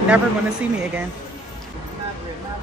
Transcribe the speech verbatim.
Never want to see me again.